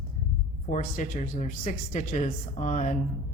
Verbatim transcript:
four stitches or six stitches on